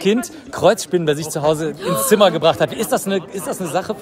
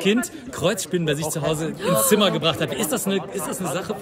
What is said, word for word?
Kind Kreuzspinnen bei sich zu Hause ins Zimmer gebracht hat. Ist das eine, ist das eine Sache?